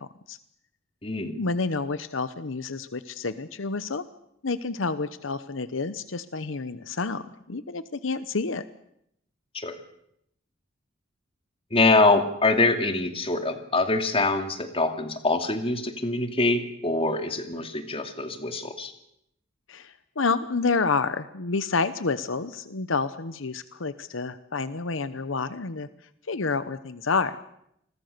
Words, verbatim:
phones. E. When they know which dolphin uses which signature whistle, they can tell which dolphin it is just by hearing the sound, even if they can't see it. Sure. Now, are there any sort of other sounds that dolphins also use to communicate, or is it mostly just those whistles? Well, there are. Besides whistles, dolphins use clicks to find their way underwater and to figure out where things are.